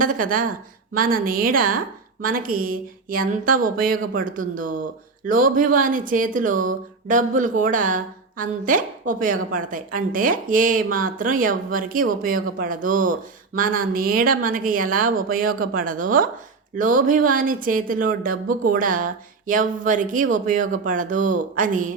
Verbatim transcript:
ఉన్నది కదా, మన నీడ మనకి ఎంత ఉపయోగపడుతుందో లోభివాని చేతిలో డబ్బులు కూడా అంతే ఉపయోగపడతాయి. అంటే ఏ మాత్రం ఎవ్వరికి ఉపయోగపడదు. మన నీడ మనకి ఎలా ఉపయోగపడదో లోభివాని చేతిలో డబ్బు కూడా ఎవ్వరికీ ఉపయోగపడదు అని